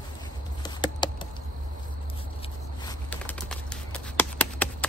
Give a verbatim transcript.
(no speech)